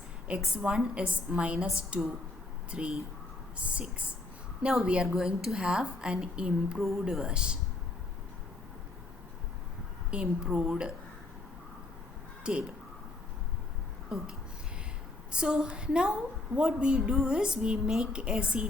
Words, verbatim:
x one is minus two, three, six. Now we are going to have an improved version. Improved table. Okay. So now what we do is we make a series